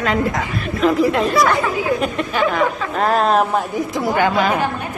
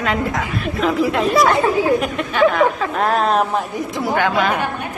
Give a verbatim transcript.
Nanda, kami Nanda. Ah, mak dia itu mudah mah.